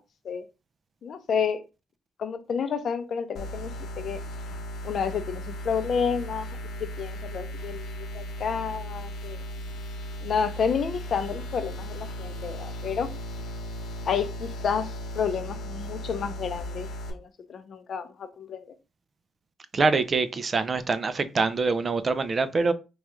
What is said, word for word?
Sí, no sé, como tenés razón con el tema que me dijiste que una vez tiene sus problemas y que piensa así que se acaba, que no, estoy minimizando los problemas de la gente, ¿verdad? Pero hay quizás problemas mucho más grandes que nosotros nunca vamos a comprender. Claro, y que quizás nos están afectando de una u otra manera, pero